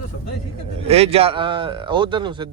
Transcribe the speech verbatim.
ਇਹ ਉਧਰ ਨੂੰ